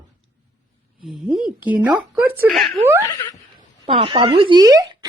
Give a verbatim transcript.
কি নক করছো বাবু? পাপা বুঝি